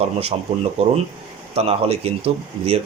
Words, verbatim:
কর্ম সম্পূর্ণ করুন, তা না হলে কিন্তু গৃহের